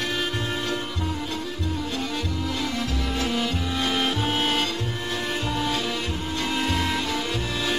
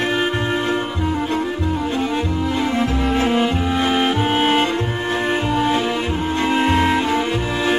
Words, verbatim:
(no speech)